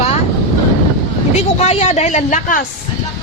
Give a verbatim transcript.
Pa? Hindi ko kaya dahil ang lakas.